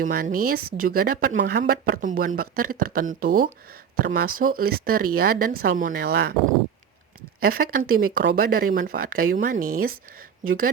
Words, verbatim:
manis juga dapat menghambat pertumbuhan bakteri tertentu, termasuk Listeria dan Salmonella. Efek antimikroba dari manfaat kayu manis juga